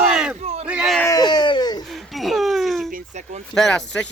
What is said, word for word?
trzydzieści pięć sekund. Teraz trzeci